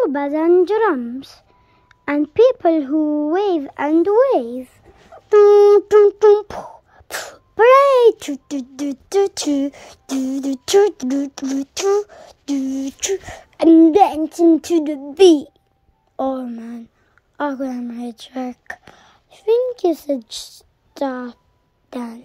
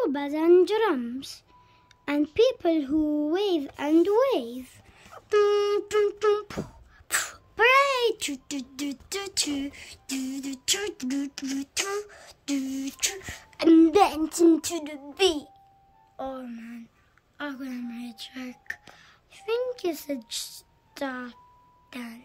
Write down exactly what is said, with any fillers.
tubas and drums, and people who wave and wave. Parade! And dancing to the beat. Oh man, I'll go on my track. I think you should stop then.